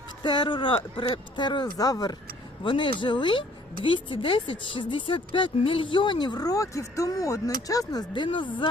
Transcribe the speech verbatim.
Птерозавр. Вони жили двісті десять - шістдесят п'ять мільйонів років тому одночасно з динозаврами.